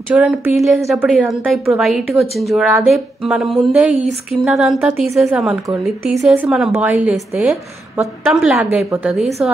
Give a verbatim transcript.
చూడండి పీల్ చేసేటప్పుడు ఇదంతా ఇప్పుడు వైట్గా వచ్చింది చూడండి. అదే మనం ముందే ఈ స్కిన్ అదంతా తీసేసామనుకోండి, తీసేసి మనం బాయిల్ చేస్తే మొత్తం బ్లాక్ అయిపోతుంది. సో